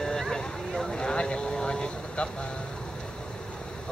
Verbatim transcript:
cấp